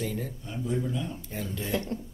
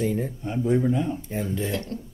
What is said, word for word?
seen it. I believe it now. And uh,